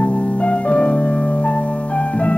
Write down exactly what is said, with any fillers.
(no speech)